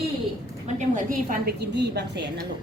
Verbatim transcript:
ที่มันจะเหมือนที่ฟันไปกินที่บางแสนนะลูก